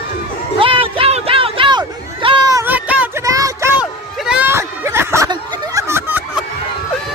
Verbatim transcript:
Trâu, trâu, trâu, trâu, trâu, trên đây, trâu, trên đây, trên đây.